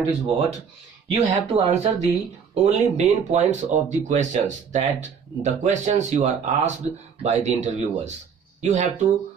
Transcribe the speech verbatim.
is what? You have to answer the only main points of the questions, that the questions you are asked by the interviewers. You have to